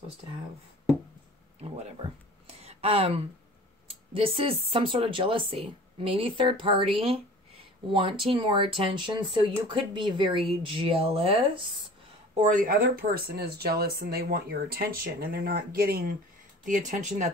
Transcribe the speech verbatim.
supposed to have, or whatever. Um, this is some sort of jealousy. Maybe third party, wanting more attention. So you could be very jealous, or the other person is jealous and they want your attention and they're not getting the attention that